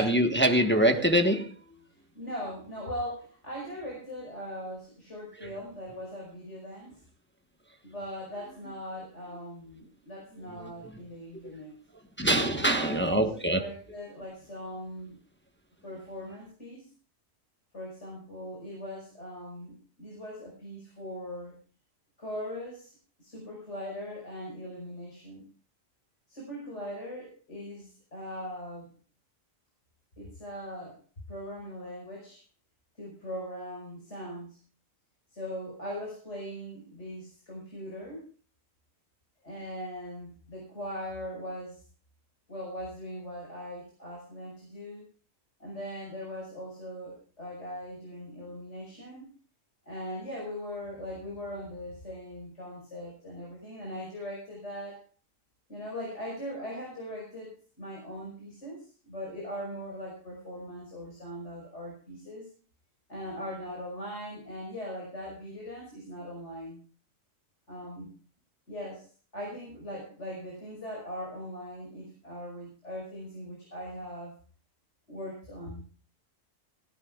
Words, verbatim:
Have you have you directed any? No, no. Well, I directed a s- short film that was a video dance, but that's not um that's not in the internet. I also Okay. directed like some performance piece. For example, it was um this was a piece for chorus, super collider, and illumination. Super collider is uh it's a programming language to program sound. So I was playing this computer, and the choir was, well, was doing what I asked them to do, and then there was also a guy doing illumination, and yeah, we were like we were on the same concept and everything, and I directed that. You know, like I dir- I have directed my own pieces, but it are more like performance or sound out art pieces, and are not online. And yeah, like that video dance is not online. Um, yes, I think like like the things that are online, it are with are things in which I have worked on.